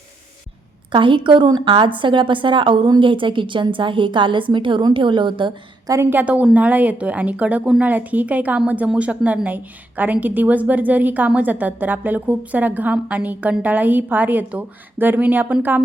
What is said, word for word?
काही करून आज सगळा पसारा आवरून घ्यायचा किचनचा, हे कालच मी ठरवून ठेवलं होतं. कारण की आता उन्हाळा येतो आहे आणि कडक उन्हाळ्यात ही काही कामं जमू शकणार नाही. कारण की दिवसभर जर ही कामं जातात तर आपल्याला खूप सारा घाम आणि कंटाळाही फार येतो. गरमीने आपण काम